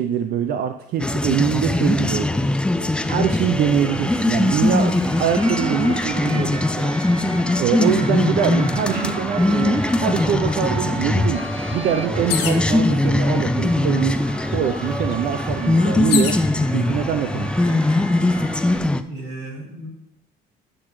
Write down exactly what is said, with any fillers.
böyle artık hepsi elimizde çözülüyor. Her şeyi deneyebiliriz. Yani dünya hayatlarında o yüzden giderdim. Her şeyi denerdim. Her şeyi bakardım. Giderdim. En insanı Ladies and gentlemen, we are now ready for takeoff.